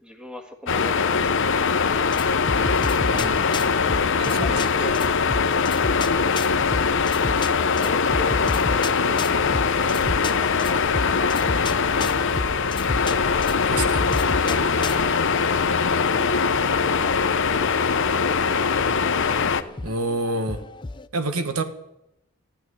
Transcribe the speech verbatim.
自分はそこまでおー、やっぱ結構た